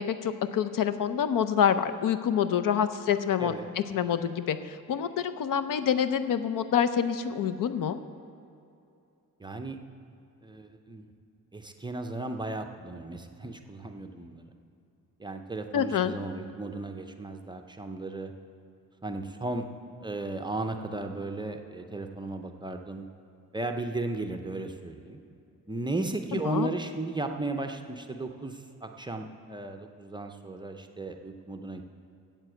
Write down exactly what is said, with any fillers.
pek çok akıllı telefonda modlar var. Uyku modu, rahatsız etme mod Evet. etme modu gibi. Bu modları kullanmayı denedin mi? Bu modlar senin için uygun mu? Yani, emm, eskiye nazaran bayağı kullanıyorum. Eskiden hiç kullanmıyordum bunları. Yani, Hı telefon hiçbir hı. zaman uyku moduna geçmezdi. Akşamları, hani, son, eee, ana kadar, böyle, eee, telefonuma bakardım veya bildirim gelirdi, öyle söyleyeyim. Neyse ki Tamam. onları şimdi yapmaya başladım. İşte, dokuz akşam, eee, dokuzdan sonra, işte, uyku moduna